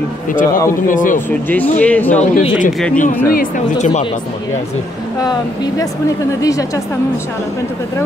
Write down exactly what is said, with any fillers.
E ceva uh, cu Dumnezeu. Sugestie sau nu, zice credință? Nu, nu este autosugestie. Zice Marta acum, ia zi. Uh, Biblia spune că nădejdea aceasta nu înșală, pentru că